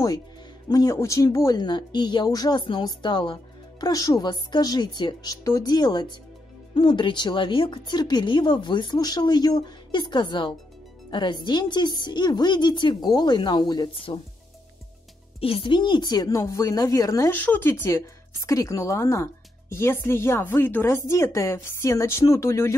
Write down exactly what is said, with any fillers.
Ой, мне очень больно, и я ужасно устала. Прошу вас, скажите, что делать?» Мудрый человек терпеливо выслушал ее и сказал: «Разденьтесь и выйдите голой на улицу». «Извините, но вы, наверное, шутите!» – вскрикнула она. «Если я выйду раздетая, все начнут улюлю